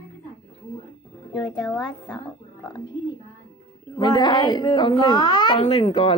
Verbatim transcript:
หนูจะวาดสองก่อนไม่ได้ต้องหนึ่งต้องหนึ่งก่อน